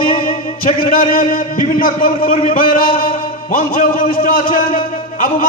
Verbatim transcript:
Secretary বিভিন্ন কর্মী ভাইয়েরা মঞ্চে উপস্থিত আছেন। আবু